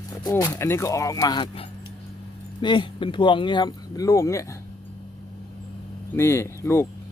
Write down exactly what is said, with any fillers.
โอ้อันนี้ก็ออกมาครับนี่เป็นพวงนี่ครับเป็นลูกเงี้ยนี่ลูก